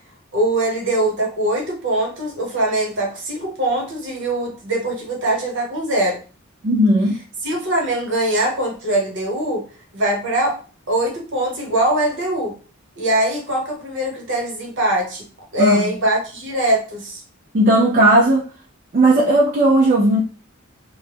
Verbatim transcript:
O L D U tá com oito pontos, o Flamengo tá com cinco pontos e o Deportivo Táchira tá com zero. Uhum. Se o Flamengo ganhar contra o L D U, vai para oito pontos, igual o L D U. E aí, qual que é o primeiro critério de desempate? É ah. embates diretos. Então, no caso... Mas eu que hoje eu vi